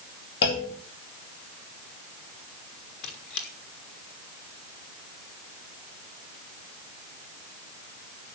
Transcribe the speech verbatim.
(no speech)